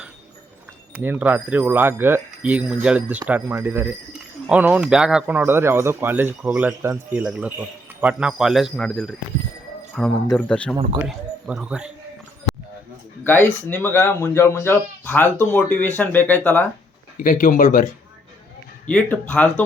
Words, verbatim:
ನೀನು ರಾತ್ರಿ ವ್ಲಾಗ್ ಈಗ ಮುಂಜಾನೆದ್ದು ಸ್ಟಾರ್ಟ್ ಮಾಡಿದ್ದಾರೆ. ಅವ್ನು ಅವ್ನು ಬ್ಯಾಗ್ ಹಾಕೊಂಡು ನೋಡಿದ್ರೆ ಯಾವುದೋ ಕಾಲೇಜಿಗೆ ಹೋಗ್ಲತ್ತ ಅಂತ ಫೀಲ್ ಆಗ್ಲತ್ತ. ಬಟ್ ನಾವು ಕಾಲೇಜ್ಗೆ ನಡೆದಿಲ್ಲ ರೀ. ಹಣ ಮಂದಿರ ದರ್ಶನ ಮಾಡ್ಕೊರಿ ಬರೋಗ್ರಿ. ಗೈಸ್ ನಿಮಗೆ ಮುಂಜಾಳೆ ಮುಂಜಾಳೆ ಫಾಲ್ತು ಮೋಟಿವೇಶನ್ ಬೇಕಾಯ್ತಲ್ಲ, ಈಗ ಕ್ಯೂಂಬಲ್ ಬರ್ರಿ. ಇಟ್ಟು ಫಾಲ್ತು